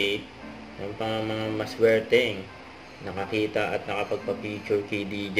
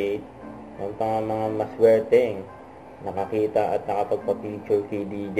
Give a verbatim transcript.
Yung mga mga maswerteng nakakita at nakapagpa-picture kay D J